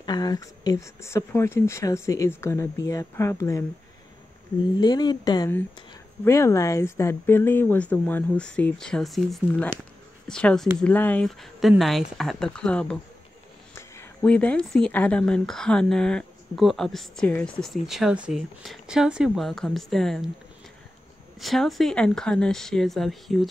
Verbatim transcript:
asks if supporting Chelsea is gonna be a problem. Lily then realized that Billy was the one who saved Chelsea's, li Chelsea's life the night at the club. We then see Adam and Connor go upstairs to see Chelsea. Chelsea welcomes them. Chelsea and Connor shares a huge